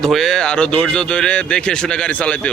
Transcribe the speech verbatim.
হয়ে আরো ধৈর্য ধরে দেখে শুনে গাড়ি চালাইতে